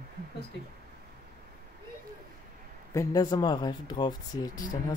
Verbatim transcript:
Lustig. Wenn da Sommerreifen drauf zählt, dann hast